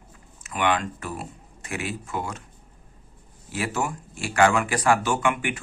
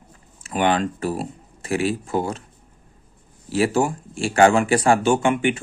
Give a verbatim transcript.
one two three four, ये तो ये कार्बन के साथ दो कंप्लीट